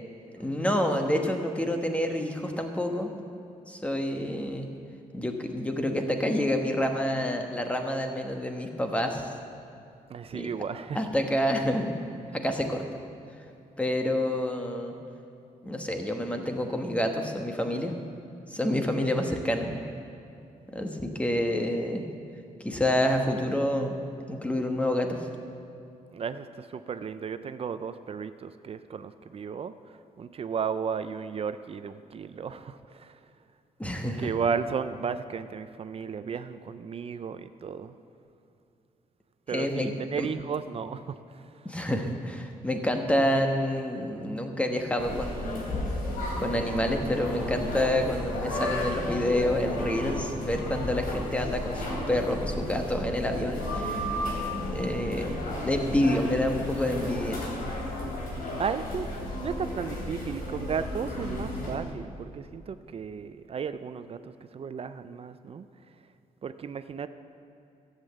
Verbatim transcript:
No, de hecho no quiero tener hijos tampoco. Soy... Yo, cre- yo creo que hasta acá llega mi rama, la rama de al menos de mis papás. Ay, sí, Y igual. hasta acá, acá se corta. Pero, no sé, yo me mantengo con mis gatos, son mi familia. Son mi familia más cercana. Así que quizás a futuro incluir un nuevo gato. Ah, eso está súper lindo. Yo tengo dos perritos que es con los que vivo. Un chihuahua y un yorkie de un kilo. Que igual son básicamente mi familia. Viajan conmigo y todo. Pero Eh, sí, tener me, hijos no. me encantan, nunca he viajado con, con animales, pero me encanta cuando me salen en los videos, en Reels, ver cuando la gente anda con sus perros, con sus gatos en el avión. Eh, la envidio, me da un poco de envidia. Ah, eso no está tan difícil. Con gatos es más fácil. Porque siento que hay algunos gatos que se relajan más, ¿no? Porque imagínate